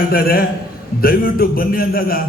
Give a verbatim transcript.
ದಯವಿಟ್ಟು ಬನ್ನಿ ಅಂದಾಗ